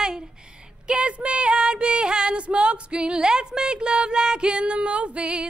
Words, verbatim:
Kiss me hide behind the smoke screen. Let's make love like in the movies.